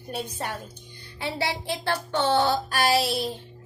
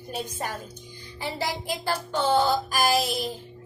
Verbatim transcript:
Lady Sally. And then, ito po ay